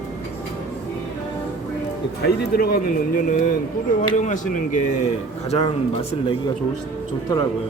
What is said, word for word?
과일이 들어가는 음료는 꿀을 활용하시는 게 가장 맛을 내기가 좋, 좋더라고요.